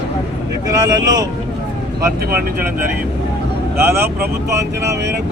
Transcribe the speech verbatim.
ఎకరాలలో పత్తి పండించడం జరిగింది. దాదాపు ప్రభుత్వ అంచనా మేరకు